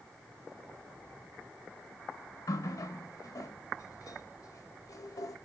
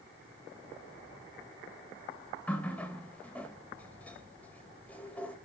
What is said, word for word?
(no speech)